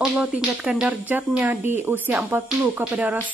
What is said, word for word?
Allah tingkatkan darjatnya di usia empat puluh kepada Rasul